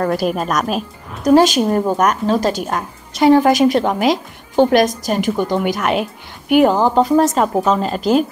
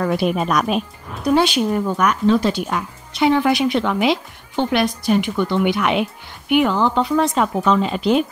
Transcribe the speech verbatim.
reclaim နဲ့လာမယ်သူနဲ့ရှင်ရွေးဖို့က Note thirty R China version ဖြစ်သွားမယ်four plus Gen twoကိုသုံးပေးထားတယ်ပြီးတော့ performance ကပိုကောင်းတဲ့အပြင်